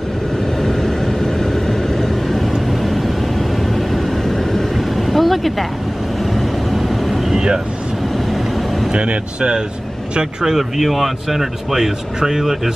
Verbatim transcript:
Oh, look at that. Yes. And it says, check trailer view on center display. Is trailer is